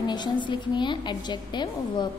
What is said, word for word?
definitions लिखनी है adjective और वर्ब